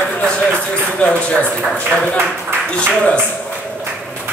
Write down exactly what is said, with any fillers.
Приглашаю всех сюда участников, чтобы нам еще раз